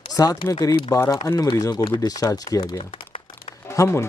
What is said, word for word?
साथ में करीब बारह अन्य मरीजों को भी डिस्चार्ज किया गया। हम उन